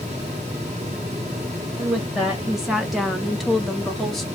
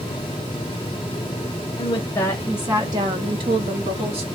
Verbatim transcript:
And with that, he sat down and told them the whole story.